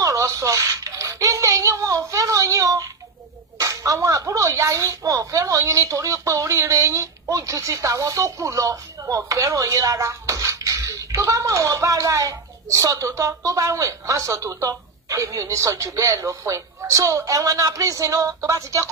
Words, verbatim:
ọ̀rọ̀ sọ ilé yín wọn ò fẹ́ràn yín o àwọn àbúrò ìyá yín wọn ò fẹ́ràn yín nítorí pé oríire yín ó ju ti tàwọn tó kù lọ wọn ò fẹ́ràn yín rárá tó bá mọ̀ wọn bá ra ẹ sọ tòótọ́ tó bá wẹ̀ má sọ tòótọ́ èmi ò ní sọ jù bẹ́ẹ̀ lọ fún ẹ so ẹ̀wọ̀n náà prison o tó bá ti jẹ́